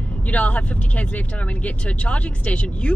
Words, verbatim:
you know, I'll have fifty Ks left and I'm going to get to a charging station. You